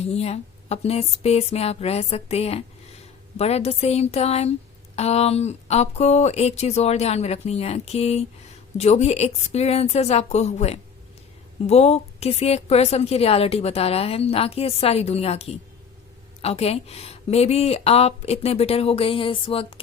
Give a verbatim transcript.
नहीं है, अपने स्पेस में आप रह सकते हैं, but at the same time आपको एक चीज और ध्यान में रखनी है कि जो भी एक्सपीरियंसेस आपको हुए वो किसी एक पर्सन की रियलिटी बता रहा है, ना कि इस सारी दुनिया की। ओके, मे बी आप इतने बिटर हो गए हैं इस वक्त